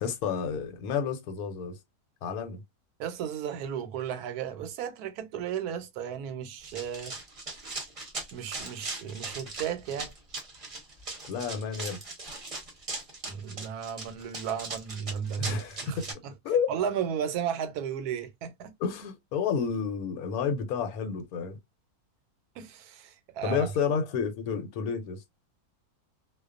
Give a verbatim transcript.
يا اسطى، ماله يا اسطى زوزو يا اسطى؟ عالمي. يا اسطى زيزو حلو وكل حاجة، بس هي تركات قليلة يا اسطى، يعني مش مش مش مش هتات يعني. لا يا مان يا ابني. لا من لا من والله ما ببقى سامع حتى بيقول ايه. هو ال- الهايب بتاعه حلو، فاهم؟ طب يا آه. اسطى، ايه رايك في في توليت يا اسطى؟